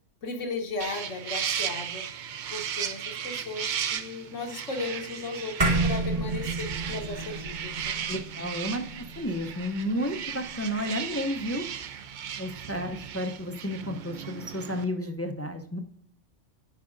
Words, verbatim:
privilegiada, agraciada por ter essas pessoas que nós escolhemos uns aos outros para permanecer nas nossas vidas. Então, eu marco mesmo, muito bacana, olha, amei, viu? Essa história que você me contou sobre os seus amigos de verdade.